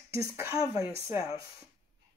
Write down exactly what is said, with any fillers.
discover yourself.